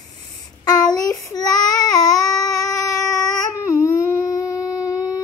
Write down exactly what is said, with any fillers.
Alif Lam